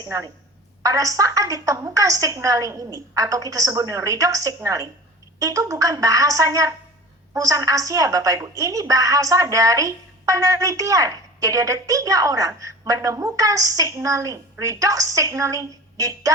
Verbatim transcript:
signaling. Pada saat ditemukan signaling ini, atau kita sebut dengan redox signaling, itu bukan bahasanya perusahaan Asia, Bapak Ibu. Ini bahasa dari penelitian. Jadi ada tiga orang menemukan signaling, redox signaling di